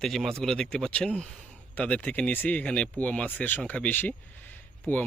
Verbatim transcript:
যে মাছগুলো দেখতে পাচ্ছেন তাদের থেকে নিছি, এখানে পুয়া মাছের সংখ্যা বেশি। পুয়া